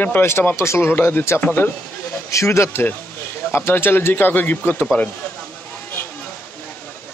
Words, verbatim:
প্রাইসটা মাত্র ষোলোশো টাকা দিচ্ছে আপনাদের সুবিধার্থে। আপনারা চাইলে যে কাউকে গিফট করতে পারেন।